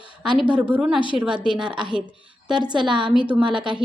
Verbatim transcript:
आणि भरभरून आशीर्वाद देणार आहेत. तर चला मी तुम्हाला काही